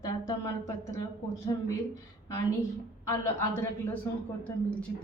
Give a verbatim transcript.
तमालपत्र, कोथिंबीर आणि आलं, अद्रक, लसूण, कोथिंबीरची